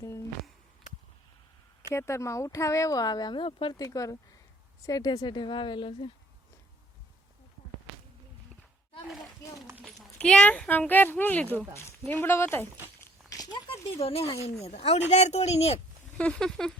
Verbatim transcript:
ખેતરમાં ઉઠાવ એવો આવે આમ તો ફરતી કર સેઠે સેઠે વાવેલો છે ક્યાં આમ કર હું લીધું લીમડો બતાય એક જ દીધો ને હા એની આવડી ડાયર તોડીને એક